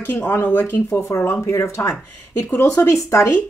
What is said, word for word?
working on or working for for a long period of time. It could also be study.